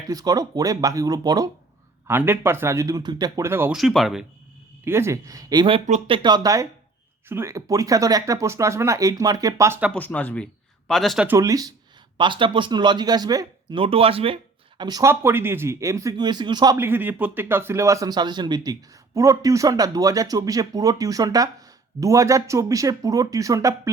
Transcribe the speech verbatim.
Practice করো, করে বাকিগুলো পড়ো। হান্ড্রেড পার্সেন্ট আর যদি তুমি ঠিকঠাক পড়ে থাকো অবশ্যই পারবে, ঠিক আছে? এইভাবে প্রত্যেকটা অধ্যায়, শুধু পরীক্ষা তোর একটা প্রশ্ন আসবে না, এইট মার্কের পাঁচটা প্রশ্ন আসবে, পঞ্চাশটা চল্লিশ, পাঁচটা প্রশ্ন লজিক আসবে, নোটও আসবে। আমি সব করে দিয়েছি, এমসিকিউ এসিকিউ সব লিখে দিয়েছি, প্রত্যেকটা সিলেবাস অ্যান্ড সাজেশন ভিত্তিক। পুরো টিউশনটা দু হাজার চব্বিশে পুরো টিউশনটা দু হাজার চব্বিশের পুরো টিউশনটা